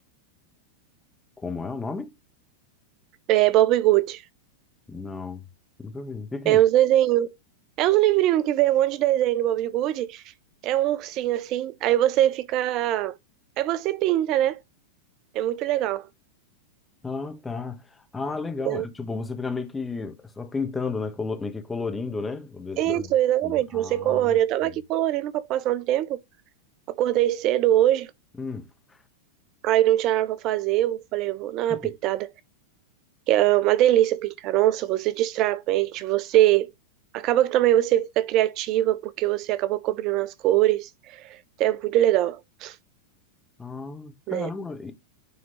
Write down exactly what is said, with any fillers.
Como é o nome? É Bob Good. Não, nunca vi. O que que é É os isso? desenhos. É os livrinhos que vem um monte de desenho do Bob Good. É um ursinho assim. Aí você fica. Aí você pinta, né? É muito legal. Ah, tá. Ah, legal. É, tipo, você fica meio que só pintando, né? Colo- meio que colorindo, né? O Isso, desenho. exatamente. Você Ah, colore. Eu tava aqui colorindo pra passar um tempo. Acordei cedo hoje. hum. Aí não tinha nada pra fazer. Eu falei, vou dar uma pintada. Que é uma delícia pintar. Nossa, você distrai a mente. Você. Acaba que também você fica criativa porque você acabou cobrindo as cores. Então é muito legal, Ah, né? caramba.